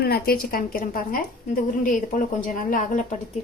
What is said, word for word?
நான் தேய்ச்சி காமிக்கிறேன் பாருங்க. இந்த உருண்டையை இது போல கொஞ்சம் நல்லா அகலப்படுத்தி